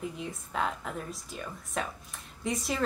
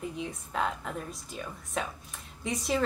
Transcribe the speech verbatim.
the use that others do. So these two